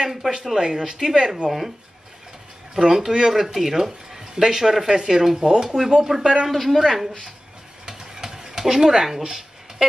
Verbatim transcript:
creme pasteleiro estiver bom, pronto, eu retiro, deixo arrefecer um pouco e vou preparando os morangos. Os morangos